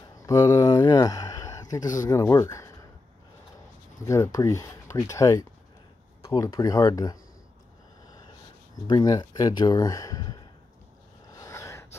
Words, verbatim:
But uh, yeah, I think this is gonna work. We got it pretty pretty tight. Pulled it pretty hard to bring that edge over.